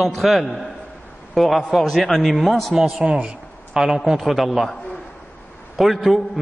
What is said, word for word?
d'entre elles aura forgé un immense mensonge à l'encontre d'Allah.